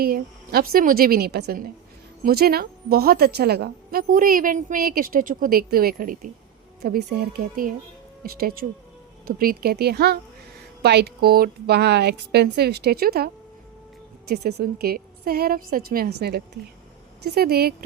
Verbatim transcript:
है, अब से मुझे भी नहीं पसंद है। मुझे ना बहुत अच्छा लगा। मैं पूरे इवेंट में एक स्टैचू को देखते हुए खड़ी थी। तभी सहर कहती है स्टैचू, तो प्रीत कहती है हाँ, वाइट कोट, वहाँ एक्सपेंसिव स्टैचू था। जिसे सुन के सहर अब सच में हंसने लगती है, जिसे देख